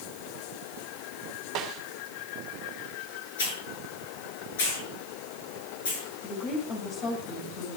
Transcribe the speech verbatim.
The green of the sultan